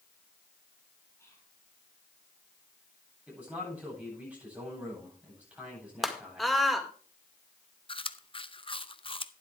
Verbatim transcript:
It was not until he had reached his own room and was tying his necktie... Ah!